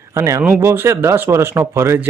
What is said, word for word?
અને અનુભવ છે દસ વર્ષનો ફરજિયાત